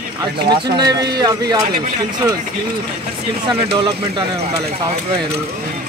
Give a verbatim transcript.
చిన్న చిన్నవి అవి కాదు, స్కిల్స్ స్కిల్ స్కిల్స్ అనే డెవలప్మెంట్ అనేది ఉండాలి. సాఫ్ట్వేర్